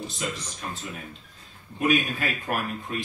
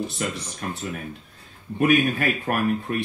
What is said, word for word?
services come to an end. Bullying and hate crime increased